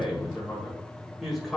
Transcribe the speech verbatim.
Use